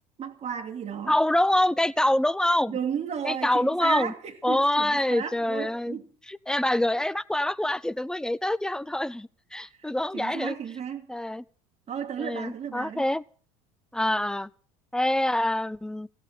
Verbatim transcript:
Bắc qua cái gì đó. Cầu đúng không? Cây cầu đúng không? Đúng rồi. Cây cầu đúng xác. Không? Ôi trời ơi. Em bà gửi ấy Bắc qua Bắc qua thì tôi mới nghĩ tới chứ không thôi tôi cũng không giải được. À. Thôi tới lượt bà, tới lượt bà. Thế. À. Thế à,